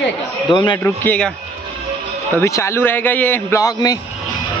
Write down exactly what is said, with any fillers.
दो मिनट रुकिएगा, तो अभी चालू रहेगा ये ब्लॉग में।